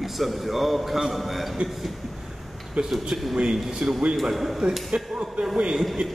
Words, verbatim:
Subject to all kind of matters. Especially chicken wings. You see the wings like, what the hell is that wing?